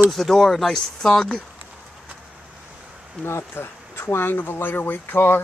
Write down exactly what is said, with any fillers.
Close the door, a nice thug, not the twang of a lighter weight car.